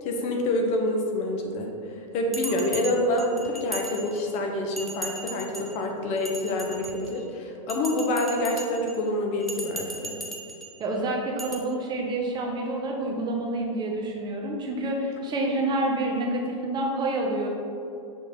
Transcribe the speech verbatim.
Kesinlikle uygulamalısın bence de. Ya, bilmiyorum, en azından tabii ki herkesin kişisel gelişimi farklı, herkese farklı etkiler bırakabilir ama bu bende gerçekten çok olumlu bir etki bıraktı. Ya, özellikle kalabalık şehirde yaşayan biri olarak uygulamalıyım diye düşünüyorum. Çünkü şehrin her bir negatifinden pay alıyor.